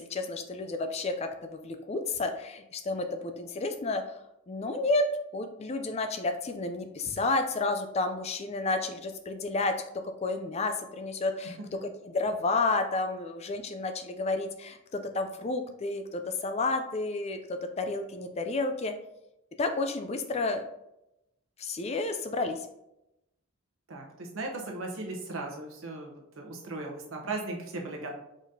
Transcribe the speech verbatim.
честно, что люди вообще как-то вовлекутся, и что им это будет интересно. Но нет, вот люди начали активно мне писать, сразу там мужчины начали распределять, кто какое мясо принесет, кто какие дрова, там женщины начали говорить, кто-то там фрукты, кто-то салаты, кто-то тарелки, не тарелки. И так очень быстро все собрались. Так, то есть на это согласились сразу, все устроилось на праздник, все были